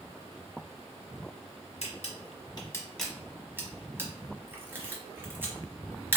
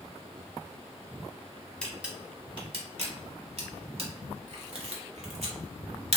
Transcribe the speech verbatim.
(no speech)